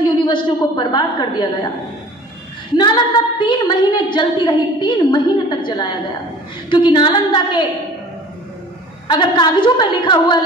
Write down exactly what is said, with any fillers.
यूनिवर्सिटियों को बर्बाद कर दिया गया। नालंदा तीन महीने जलती रही, तीन महीने तक जलाया गया, क्योंकि नालंदा के अगर कागजों पर लिखा हुआ